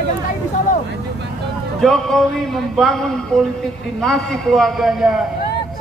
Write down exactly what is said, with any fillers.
Jokowi membangun politik dinasti keluarganya